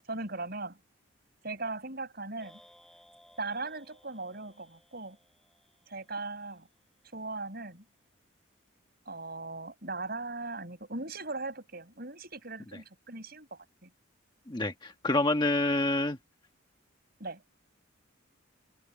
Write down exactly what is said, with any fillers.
저는 그러면 제가 생각하는 나라는 조금 어려울 것 같고 제가 좋아하는 어, 나라 아니고 음식으로 해볼게요. 음식이 그래도 좀 네. 접근이 쉬운 것 같아요. 네. 그러면은 네.